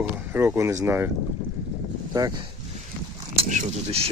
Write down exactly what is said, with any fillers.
Року не знаю. Так, що тут ще?